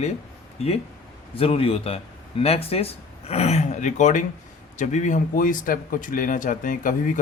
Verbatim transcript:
लिए ये ज़रूरी होता है। Next is recording. जब भी हम कोई स्टेप कुछ लेना चाहते हैं, कभी भी